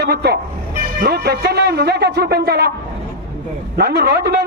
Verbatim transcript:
ప్రభుత్వం నువ్వు ప్రత్యేకంగా నువ్వేట చూపించాలా? నన్ను రోడ్డు మీద